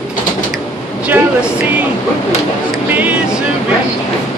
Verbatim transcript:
jealousy, misery.